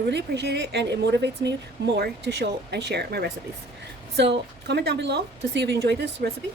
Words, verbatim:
I really appreciate it, and it motivates me more to show and share my recipes. So comment down below to see if you enjoyed this recipe.